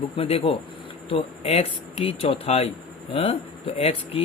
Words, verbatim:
book में देखो तो x की चौथाई, हाँ तो x की